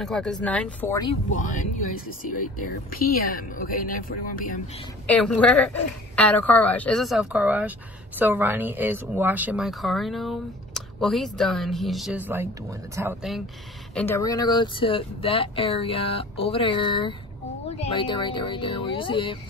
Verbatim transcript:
The clock is nine forty-one. You guys can see right there. P M Okay, nine forty-one P M And we're at a car wash. It's a self car wash. So Ronnie is washing my car right now. Well, he's done. He's just like doing the towel thing. And then we're gonna go to that area over there. Over there. Right there, right there, right there. Where you see it.